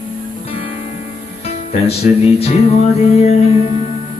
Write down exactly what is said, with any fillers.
但是你寂寞的眼